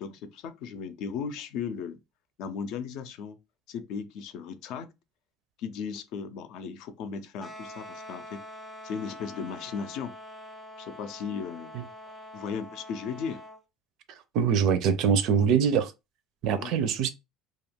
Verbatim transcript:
Donc, c'est pour ça que je m'interroge sur le, la mondialisation, ces pays qui se rétractent, qui disent que, bon, allez, il faut qu'on mette fin à tout ça parce qu'en fait, c'est une espèce de machination. Je ne sais pas si euh, vous voyez un peu ce que je vais dire. Oui, oui, je vois exactement ce que vous voulez dire. Mais après, le souci,